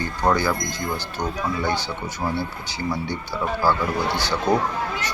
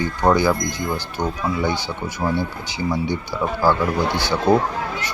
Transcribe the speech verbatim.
ફળ યા બીજી વસ્તુઓ પણ લઈ શકો છો અને પછી મંદિર તરફ આગળ વધી શકો છો.